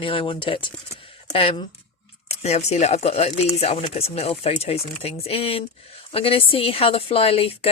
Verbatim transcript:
I want it. Um, and obviously, look, I've got like these that I want to put some little photos and things in. I'm going to see how the fly leaf goes.